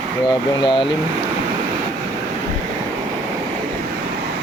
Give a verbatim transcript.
Grabe ang lalim.